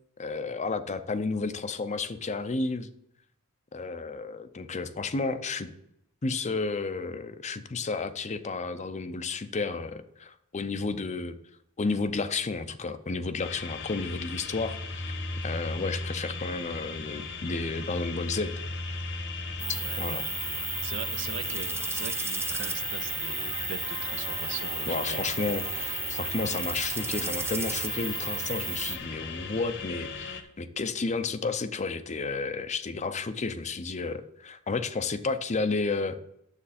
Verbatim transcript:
Euh, voilà, t'as, t'as les nouvelles transformations qui arrivent. Euh, donc euh, franchement, je suis plus, euh, je suis plus attiré par Dragon Ball Super euh, au niveau de, au niveau de l'action en tout cas, au niveau de l'action. Après, au niveau de l'histoire, euh, ouais, je préfère quand même euh, les Dragon Ball Z. Ouais. Voilà. C'est vrai, c'est vrai que c'est vrai qu'il est très instable des bêtes de transformation Voilà, originales. franchement, franchement, ça m'a choqué, ça m'a tellement choqué Ultra Instinct. Je me suis dit, mais what, mais, mais qu'est-ce qui vient de se passer? Tu vois, j'étais, euh, j'étais grave choqué. Je me suis dit, euh, en fait, je pensais pas qu'il allait. euh,